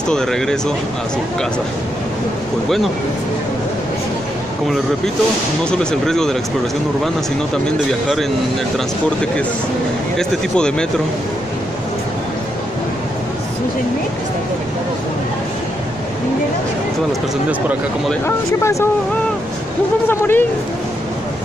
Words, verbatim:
De regreso a su casa. Pues bueno, como les repito, no solo es el riesgo de la exploración urbana, sino también de viajar en el transporte que es este tipo de metro. Todas las personas por acá como de ¡ah, qué pasó! ¡Ah, nos vamos a morir!